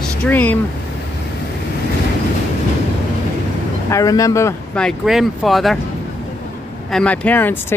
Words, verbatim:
stream. I remember my grandfather and my parents taking